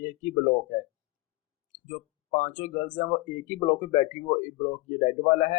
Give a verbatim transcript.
एक ही ब्लॉक है, जो पांचों गर्ल्स हैं वो एक ही ब्लॉक पे बैठी, वो ब्लॉक ये रेड वाला है